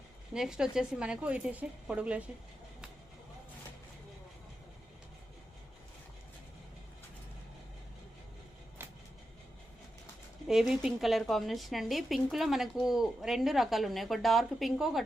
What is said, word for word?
Next వచ్చేసి మనకు ఇటేసి పొడుగులేసి baby pink colour combination అండి. పింక్లో మనకు రెండు రకాలు ఉన్నాయి, ఒక డార్క్ పింక్ ఒక